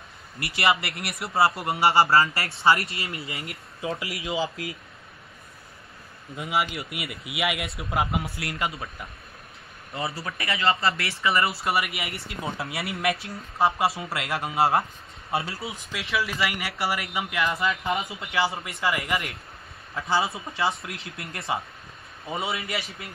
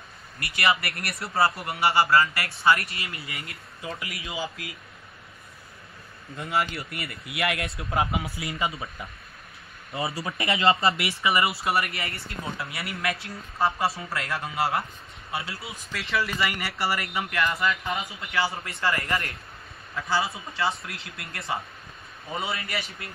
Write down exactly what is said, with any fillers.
नीचे आप देखेंगे इसके ऊपर आपको गंगा का ब्रांड टैग सारी चीज़ें मिल जाएंगी, टोटली जो आपकी गंगा की होती हैं। देखिए ये आएगा इसके ऊपर आपका मसलिन का दुपट्टा, और दुपट्टे का जो आपका बेस कलर है उस कलर की आएगी इसकी बॉटम, यानी मैचिंग आपका सूट रहेगा गंगा का। और बिल्कुल स्पेशल डिज़ाइन है, कलर एकदम प्यारा सा। अठारह सौ पचास रुपये इसका रहेगा रेट, अठारह सौ पचास फ्री शिपिंग के साथ, ऑल ओवर इंडिया शिपिंग।